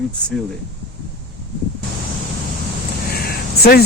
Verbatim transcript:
від сили. Цей